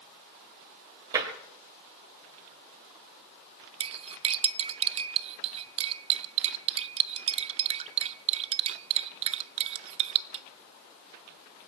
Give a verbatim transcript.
(no speech)